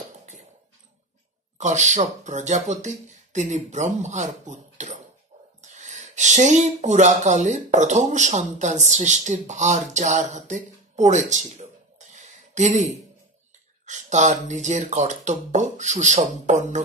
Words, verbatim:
কশ্যপ প্রজাপতি, তিনি ব্রহ্মার পুত্র। সেই পুরাকালে প্রথম সন্তান সৃষ্টির ভার যার হাতে পড়েছিল, তিনি তার নিজের কর্তব্য সুসম্পন্ন